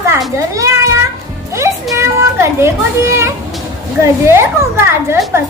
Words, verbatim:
गाजर ले आया। इसने वो गधे को दिए। गधे को गाजर पसंद